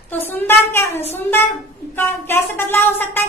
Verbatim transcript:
तो सुंदर क्या सुंदर का कैसे बदलाव हो सकता है?